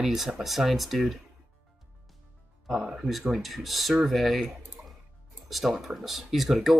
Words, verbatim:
I need to set my science dude, uh, who's going to survey stellar pertness. He's going to go